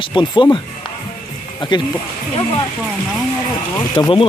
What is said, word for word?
Pão de forma? Aquele... Eu gosto. Não, eu gosto. Então vamos lá.